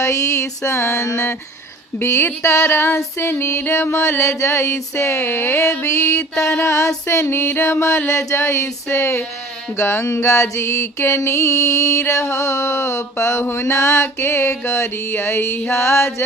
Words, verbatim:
ऐसन भीतर से निर्मल जैसे भीतर से निर्मल जैसे गंगा जी के नीर हो पहुना के गरिया।